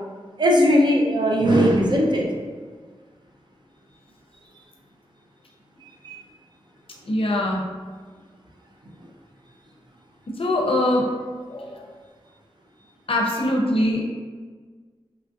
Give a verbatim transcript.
is really uh, unique, isn't it? Yeah. So, uh, absolutely.